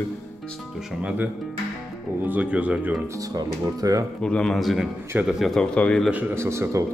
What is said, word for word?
döşəmədir. Olduqca gözəl görüntü çıxarılıb ortaya. Burada mənzilin iki ədəd yataq otağı yerləşir, əsas yataq otağı